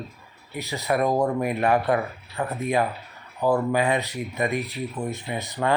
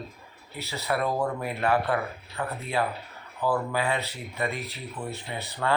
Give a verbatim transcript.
इस सरोवर में लाकर रख दिया और महर्षि दधीचि को इसमें स्नान